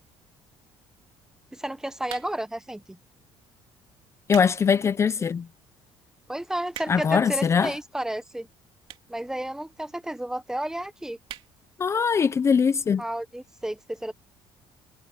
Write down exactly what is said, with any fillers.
Disseram que ia sair agora, recente. Eu acho que vai ter a terceira. Pois é, disseram que ia ter a Agora, terceira esse será? mês, parece. Mas aí eu não tenho certeza, eu vou até olhar aqui. Ai, que delícia. Round seis, terceira.